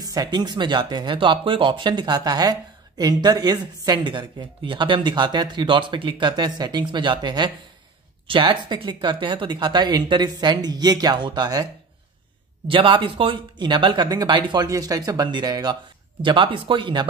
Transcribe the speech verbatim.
Settings में जाते हैं तो आपको एक ऑप्शन दिखाता है एंटर इज सेंड करके। तो यहाँ पे हम दिखाते हैं, थ्री डॉट्स पे क्लिक करते हैं, सेटिंग्स में जाते हैं, चैट्स पे क्लिक करते हैं तो दिखाता है एंटर इज सेंड। ये क्या होता है? जब आप इसको इनेबल कर देंगे बाय डिफॉल्ट ये इस टाइप से बंद ही रहेगा। जब आप इसको इनेबल